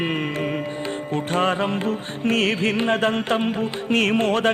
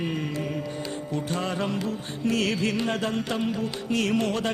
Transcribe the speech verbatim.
కుఠారంబు నీ భిన్నదంతంబు నీ మోద